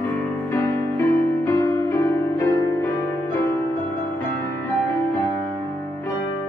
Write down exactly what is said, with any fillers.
(no speech)